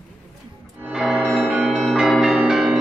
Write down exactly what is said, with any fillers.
(no speech)